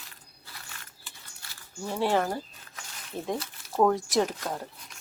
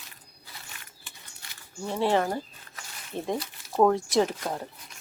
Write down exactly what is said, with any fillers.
ഇങ്ങനെയാണ് ഇത് കുഴിച്ചെടുക്കാറ്.